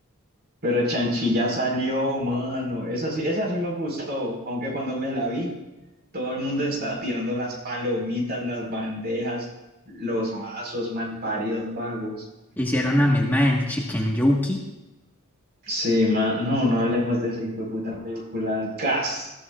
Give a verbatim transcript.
Pero Chanchi ya salió, mano. Esa sí, esa sí me gustó. Aunque cuando me la vi, todo el mundo estaba tirando las palomitas, las bandejas, los vasos, malparidos vagos. Hicieron la misma del Chicken Yuki. Sí, man. No, no hablemos de esa hijo de puta película. Gas.